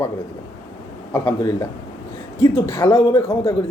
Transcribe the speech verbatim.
করে দেবেন, আলহামদুলিল্লাহ। কিন্তু ঢালাওভাবে ক্ষমতা করে